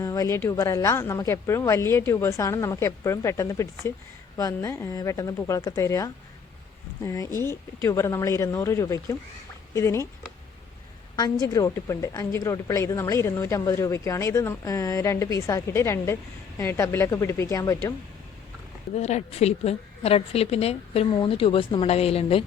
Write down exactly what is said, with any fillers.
വലിയ ട്യൂബറല്ല, നമുക്ക് എപ്പോഴും വലിയ ട്യൂബേഴ്സാണ് നമുക്ക് എപ്പോഴും പെട്ടെന്ന് പിടിച്ച് വന്ന് പെട്ടെന്ന് പൂക്കളൊക്കെ തരിക. ഈ ട്യൂബർ നമ്മൾ ഇരുന്നൂറ് രൂപയ്ക്കും, ഇതിന് അഞ്ച് ഗ്രോട്ടിപ്പുണ്ട്. അഞ്ച് ഗ്രോട്ടിപ്പുള്ള ഇത് നമ്മൾ ഇരുന്നൂറ്റമ്പത് രൂപയ്ക്കുമാണ്. ഇത് രണ്ട് പീസാക്കിയിട്ട് രണ്ട് ടബിലൊക്കെ പിടിപ്പിക്കാൻ പറ്റും. ഇത് റെഡ് ഫിലിപ്പ്. റെഡ് ഫിലിപ്പിൻ്റെ ഒരു മൂന്ന് ട്യൂബേഴ്സ് നമ്മുടെ കയ്യിലുണ്ട്.